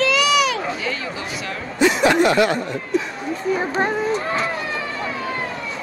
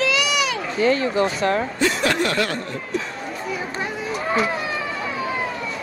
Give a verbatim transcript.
There you go, sir. You see your brother?